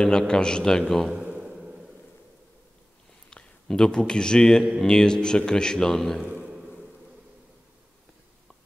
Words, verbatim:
na każdego. Dopóki żyje, nie jest przekreślony.